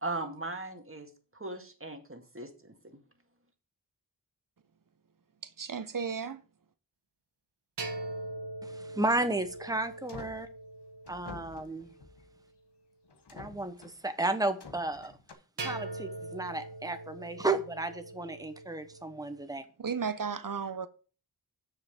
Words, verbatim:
Um, mine is push and consistency. Chantel? Mine is conqueror. Um, I wanted to say, I know uh, politics is not an affirmation, but I just want to encourage someone today. We make our own